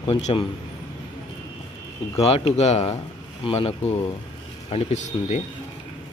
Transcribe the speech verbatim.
కొంచెం ఘాటుగా మనకు అనిపిస్తుంది.